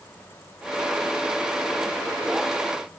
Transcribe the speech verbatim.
(no speech)